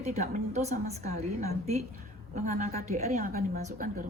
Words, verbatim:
tidak menyentuh sama sekali nanti lengan A K D R yang akan dimasukkan ke